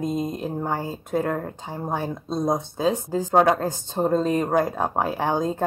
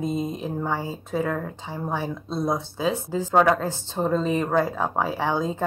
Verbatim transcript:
in my Twitter timeline loves this. This product is totally right up my alley.